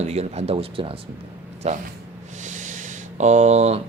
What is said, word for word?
의견을 반대하고 싶지는 않습니다. 자, 어.